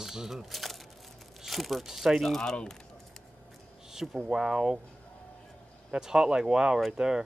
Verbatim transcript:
Super exciting. Super wow. That's hot like wow right there.